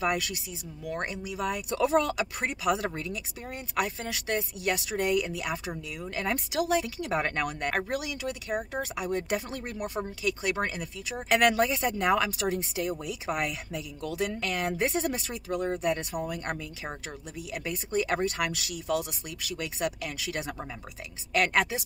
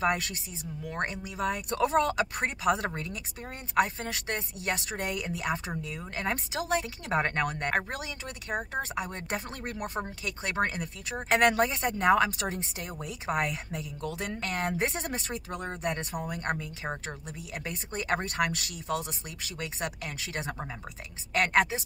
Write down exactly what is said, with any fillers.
Levi. She sees more in Levi. So overall, a pretty positive reading experience. I finished this yesterday in the afternoon, and I'm still like thinking about it now and then. I really enjoy the characters. I would definitely read more from Kate Clayburgh in the future. And then, like I said, now I'm starting Stay Awake by Megan Golden. And this is a mystery thriller that is following our main character, Livy. And basically every time she falls asleep, she wakes up and she doesn't remember things. And at this